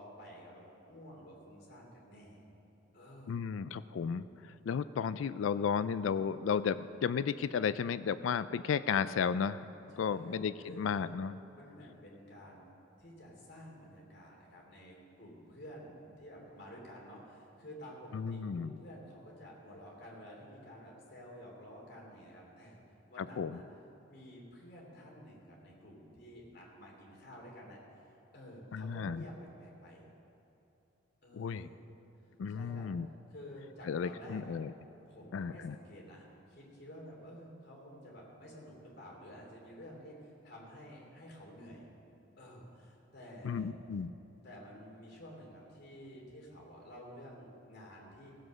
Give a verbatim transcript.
ต่อไปครับง่วงหรือฟุ้งซ่านกันแน่เอออืมครับผมแล้วตอนที่เราร้อนเนี่ยเราเราแบบยังไม่ได้คิดอะไรใช่ไหมแบบว่าเป็นแค่การแซวเนาะก็ใช่ครับไม่ได้คิดคือมากเนาะมันเหมือนเป็นการที่จะสร้างบรรยากาศอะครับในกลุ่มเพื่อนที่แบบมาด้วยกันเนาะคือตามปกอืติกลุ่มมเพื่อนเขาก็จะหัวเราะกันเวลาที่มีการแบบแซวหยอกล้อกันอย่างเงี้ยครับแต่ควันรับผมนั้นน่ะมีเพื่อนท่านหนึ่งครับในกลุ่มที่นัดมากินข้าวด้วยกันน่ะเอออเขาก็เงียบาแปลกๆไปเออุ๊ยอ อืใช่ครับมคือจากตเกิดอะไรอนแรกอะขึ้นเอ่ยผมก็ไม่สังเกตนะคิดคิดว่าแบบเออเขาคงจะแบบไม่สนุกหรือเปล่าหรืออาจจะมีเรื่องที่ทำให้ให้เขาเหนื่อยเออแต่อืมๆแต่มันมีช่วงหนึ่งครับที่ที่เขาอะเล่าเรื่องงานที่